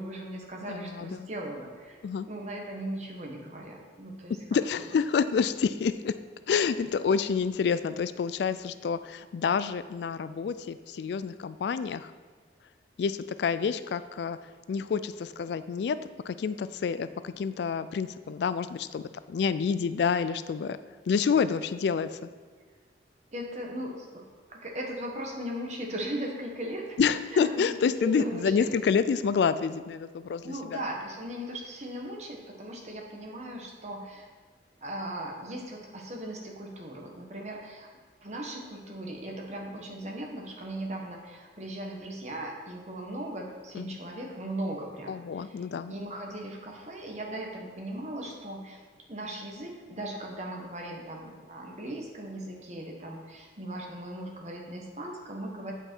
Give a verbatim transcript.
Вы же мне сказали, что Да-да-да. сделаю. Ага. Ну, на это они ничего не говорят. Ну, то есть как бы Подожди. Это очень интересно. То есть получается, что даже на работе в серьезных компаниях есть вот такая вещь, как э, не хочется сказать нет по каким-то це- по каким-то принципам, да, может быть, чтобы там не обидеть, да, или чтобы. Для чего это вообще делается? это, ну, как- этот вопрос меня мучает уже несколько лет. То есть ты ды- Потому за что, несколько лет не смогла ответить на этот вопрос для ну себя. да, то есть он меня не то что сильно мучает, потому что я понимаю, что а, есть вот особенности культуры. Вот, например, в нашей культуре, и это прям очень заметно, потому что ко мне недавно приезжали друзья, их было много, семь М. человек, ну много прям. Ого, ну да. И мы ходили в кафе, и я до этого понимала, что наш язык, даже когда мы говорим там на английском языке, или там, неважно, мой муж говорит на испанском, мы говорим,